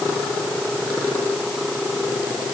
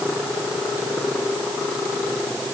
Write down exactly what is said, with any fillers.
(no speech)